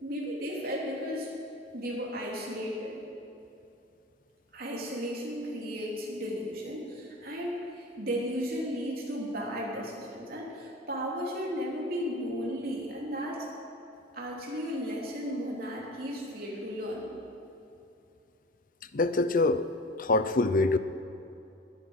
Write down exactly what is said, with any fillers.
Maybe they felt because they were isolated. Isolation creates delusion, and delusion leads to bad decisions. And power should never be lonely, and that's actually a lesson monarchies fail to learn. That's such a thoughtful way to